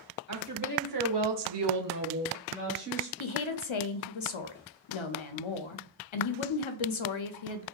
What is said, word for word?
After bidding farewell to the old noble, Malchus... He hated saying he was sorry. No man more. And he wouldn't have been sorry if he had